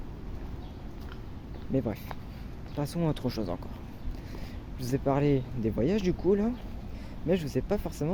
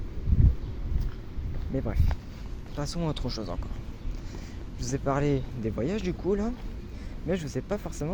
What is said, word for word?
Mais bref, passons à autre chose encore. Je vous ai parlé des voyages du coup là, mais je vous ai pas forcément